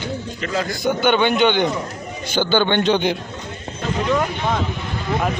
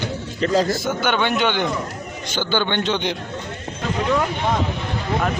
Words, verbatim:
કેટલા છે? સત્તર પંચોતેર સત્તર પંચોતેર